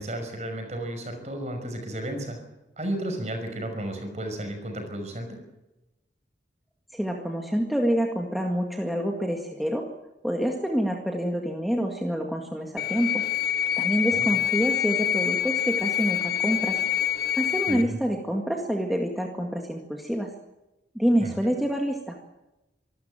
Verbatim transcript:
Pensar si realmente voy a usar todo antes de que se venza. ¿Hay otra señal de que una promoción puede salir contraproducente? Si la promoción te obliga a comprar mucho de algo perecedero, podrías terminar perdiendo dinero si no lo consumes a tiempo. También desconfía si es de productos que casi nunca compras. Hacer una lista de compras ayuda a evitar compras impulsivas. Dime, ¿sueles Mm. llevar lista?